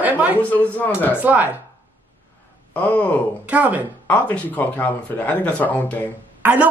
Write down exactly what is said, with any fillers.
Hey, Mike. Who's, who's the song that? Slide. Oh. Calvin. I don't think she called Calvin for that. I think that's her own thing. I know.